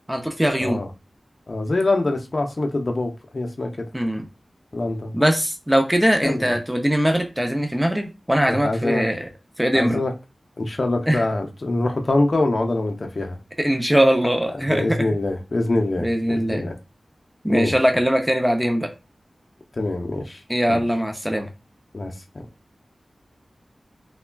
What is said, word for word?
على طول فيها غيوم. اه اه زي لندن اسمها عاصمة الضباب، هي اسمها كده. مم. لندن. بس لو كده انت حلو. توديني المغرب، تعزمني في المغرب وانا هعزمك في عايزين في ادنبرا. عايزينك ان شاء الله كده نروح طنجة ونقعد انا وانت فيها. ان شاء الله. بإذن الله بإذن الله باذن بإذن الله. الله. ان شاء الله ماشي. اكلمك تاني بعدين بقى. تمام ماشي يلا مع ماشي. السلامه. مع السلامة.